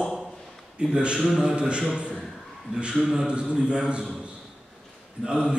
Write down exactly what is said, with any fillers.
In der Schönheit der Schöpfung, in der Schönheit des Universums, in allen